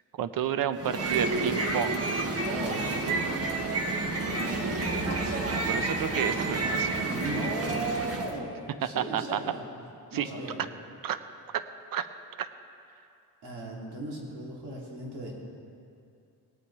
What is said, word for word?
¿Cuánto dura un partido de ping pong? Por eso creo que esto es sí. ¿Dónde se produjo el accidente de